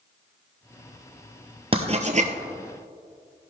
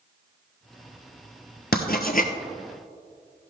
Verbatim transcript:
(no speech)